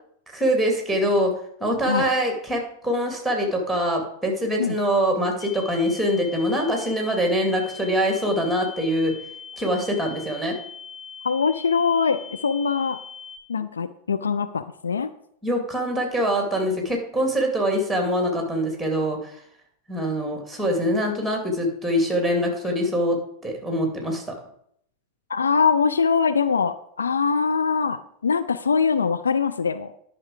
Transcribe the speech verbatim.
くですけど、おはい。互い結婚したりとか、別々うん。の町とかに住んでても、なんか死ぬまで連絡取り合いそうだなっていう気はしてたんですよね。面白い。そんな、なんか予感があったんですね。予感だけはあったんですよ。結婚するとは一切思わなかったんですけど、あの、そうですね。なんとなくずっと一生連絡取りそうって思ってました。ああ、面白い。でも、ああ、なんかそういうの分かります、でも。